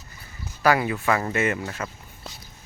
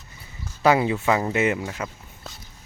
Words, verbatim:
ตั้งอยู่ฝั่งเดิมนะครับ